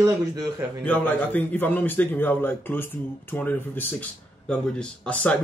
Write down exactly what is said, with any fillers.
language do you have? In you have like, country? I think, if I'm not mistaken, we have like close to two hundred fifty-six languages aside.